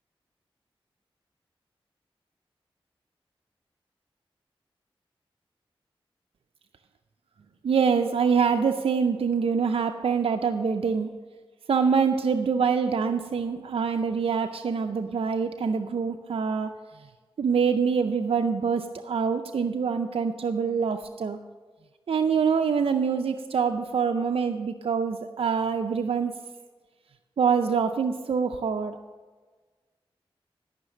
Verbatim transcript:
Yes, I had the same thing, you know, happened at a wedding. Someone tripped while dancing, uh, and the reaction of the bride and the groom uh, made me everyone burst out into uncontrollable laughter. And you know, even the music stopped for a moment because uh, everyone was laughing so hard.